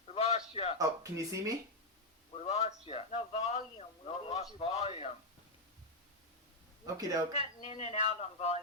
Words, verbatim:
We lost you. Oh, can you see me? We lost you. No volume. We no, lost volume. Okie doke. Cutting in and out on volume.